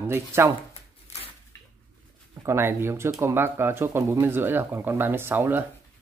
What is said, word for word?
dây trong. Con này thì hôm trước con bác uh, chốt con bốn mét rưỡi rồi, còn con ba mét sáu nữa.